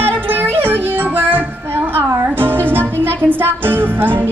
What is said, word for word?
matter dreary who you were, well, are. There's nothing that can stop you from